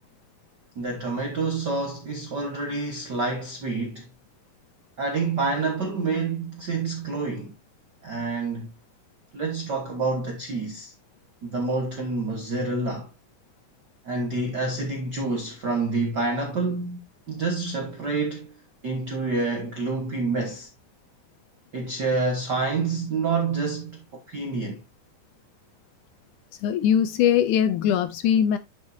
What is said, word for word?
The tomato sauce is already slight sweet. Adding pineapple makes it glowing. And let's talk about the cheese, the molten mozzarella, and the acidic juice from the pineapple just separate into a gloopy mess. It's a science, not just opinion. So you say a globsy